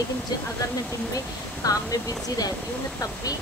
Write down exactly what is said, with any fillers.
लेकिन अगर मैं दिन में काम में बिजी रहती हूँ मैं तब भी